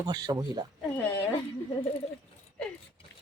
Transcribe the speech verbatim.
ভরসা মহিলা।